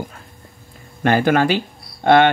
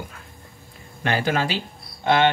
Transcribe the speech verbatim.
Nah, itu nanti uh,